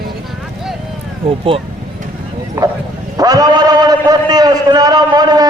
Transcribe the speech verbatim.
Oppo పదవరవని పూర్తి చేసుకున్నారు. మూడు